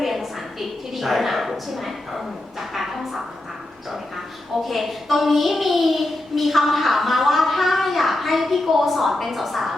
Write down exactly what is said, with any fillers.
เรียนภาษาอังกฤษที่ดีนะใช่ไหมจากการท่องศัพท์ต่างๆใช่ไหมคะโอเคตรงนี้มีมีคำถามมาว่าถ้าอยากให้พี่โกสอนเป็นสาว